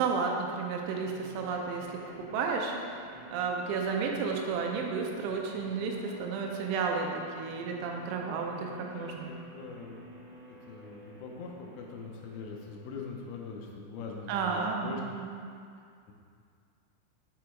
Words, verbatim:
Салат, например, ты листья салата, если покупаешь, а, вот я заметила, что они быстро очень, листья становятся вялые такие, или там трава, вот их как можно. Э, это упаковка, в котором содержится, сбрызнуть водой, чтобы влажность была на А, почве.